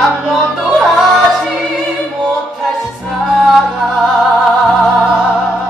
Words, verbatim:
아무것도 하지 못할 사람